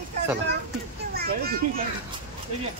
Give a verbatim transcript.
चला